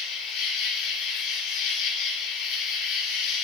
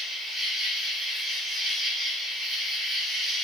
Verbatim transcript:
(no speech)